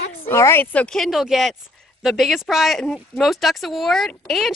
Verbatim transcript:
All right, so Kendall gets the biggest prize, most ducks award, and